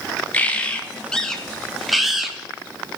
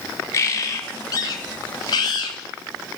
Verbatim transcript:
(no speech)